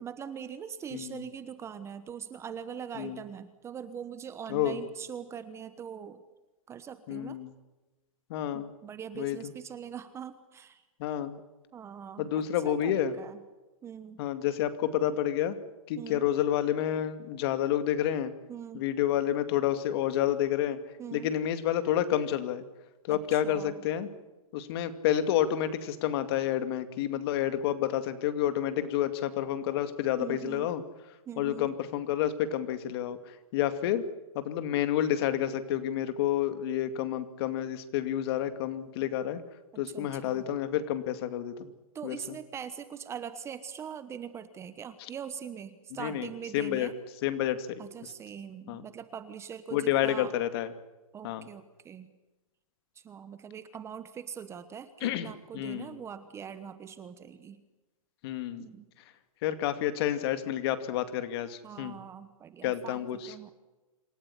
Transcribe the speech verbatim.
मतलब मेरी ना स्टेशनरी हम्म, की दुकान है तो उसमें अलग अलग आइटम है, हम्म। तो अगर वो मुझे ओ। ऑनलाइन शो करने हैं तो कर सकती हूँ ना। हम्म। हाँ। बढ़िया वही बिजनेस तो। भी चलेगा। हाँ। हाँ। और हाँ, दूसरा अच्छा वो भी है। तरीका है। हम्म। हाँ, जैसे आपको पता पड़ गया कि हम्म। कैरोजल वाले में ज्यादा लोग देख रहे हैं, हम्म। वीडियो वाले में थोड़ा उससे और ज्यादा देख रहे हैं, हम्म। लेकिन इमेज वाला थोड़ा कम चल रहा है। तो आप क्या अच्छा। कर सकते हैं, उसमें पहले तो ऑटोमेटिक सिस्टम आता है ऐड में, कि मतलब ऐड को आप बता सकते हो कि ऑटोमेटिक जो अच्छा परफॉर्म कर रहा है उस पर ज्यादा हम्म। पैसे हम्म। लगाओ, और जो हम्म। कम परफॉर्म कर रहा है उस पर कम पैसे लगाओ। या फिर आप मतलब मैनुअल डिसाइड कर सकते हो कि मेरे को ये कम कम इस पे व्यूज आ रहा है, कम क्लिक आ रहा है, तो अच्छा इसको मैं अच्छा। हटा देता हूँ या फिर कम पैसा कर देता हूँ। तो वैसा। इसमें पैसे कुछ अलग से एक्स्ट्रा देने पड़ते हैं क्या, या उसी में नहीं नहीं, स्टार्टिंग में सेम देने हैं? बजट, सेम बजट से ही अच्छा, बस। सेम। हाँ, मतलब पब्लिशर को वो जितना। डिवाइड करता रहता है। ओके हाँ। ओके। अच्छा, मतलब एक अमाउंट फिक्स हो जाता है कि इतना आपको देना है, हम्म। वो आपकी ऐड वहाँ पे शो हो जाएगी। हम्म। हम्म। खैर काफी अच्छा इंसाइट्स मिल गया आपसे बात करके आज। हम्म। हाँ बढ़िया, करता हूँ फालतू कुछ। क्यों है।